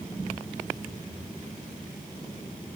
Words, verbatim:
(no speech)